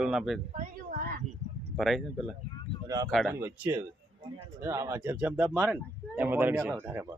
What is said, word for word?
ભરાય છે પેલા ખાડા વચ્ચે જેમ જેમ દબ મારે ને એમ વધારે વધારે